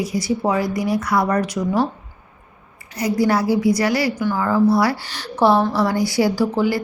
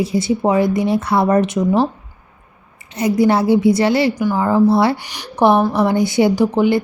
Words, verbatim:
রেখেছি পরের দিনে খাওয়ার জন্য। একদিন আগে ভিজালে একটু নরম হয়, কম মানে সেদ্ধ করলে